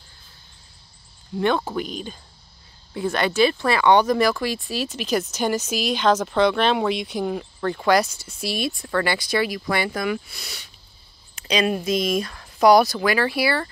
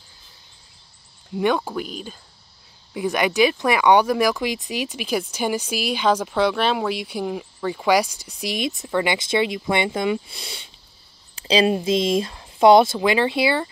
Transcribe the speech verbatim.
milkweed. Because I did plant all the milkweed seeds because Tennessee has a program where you can request seeds for next year. You plant them in the fall to winter here.